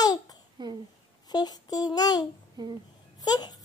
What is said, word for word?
fifty-nine, fifty-nine, sixty.